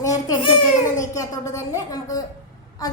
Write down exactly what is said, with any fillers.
നേരത്തെ എടുത്തിട്ട് നെയ്ക്കകത്തോട്ട് തന്നെ നമുക്ക്